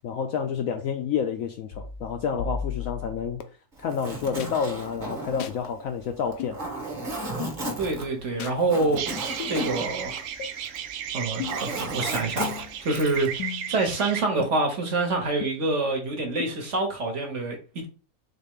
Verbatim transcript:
然后这样就是两天一夜的一个行程，然后这样的话富士商才能看到你做的这个倒影啊，然后拍到比较好看的一些照片。对对对，然后这个呃，我想一下，就是在山上的话，富士山上还有一个有点类似烧烤这样的一